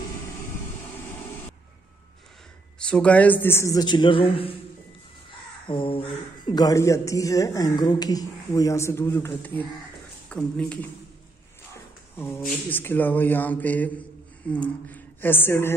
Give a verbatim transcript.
So guys this is the chiller room. और गाड़ी आती है एंग्रो की, वो यहाँ से दूध उठाती है कंपनी की। और इसके अलावा यहाँ पे एसिड है।